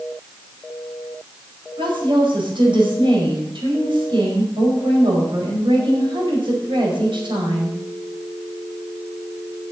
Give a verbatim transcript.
Rossi also stood dismayed, turning the skein over and over and breaking hundreds of threads each time.